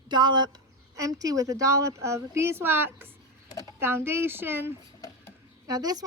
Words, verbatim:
dollop, empty with a dollop of beeswax foundation. Now this